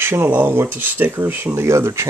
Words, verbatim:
along with the stickers from the other channel.